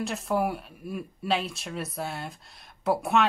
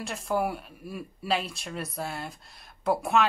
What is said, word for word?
Wonderful nature reserve, but quite